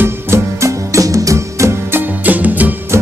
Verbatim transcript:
(no speech)